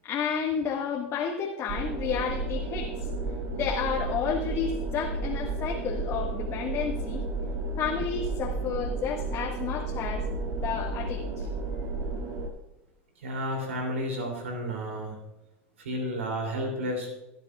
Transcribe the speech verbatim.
And uh, by the time reality hits, they are already stuck in a cycle of dependency. Families suffer just as much as the addict. Yeah, families often uh, feel uh, helpless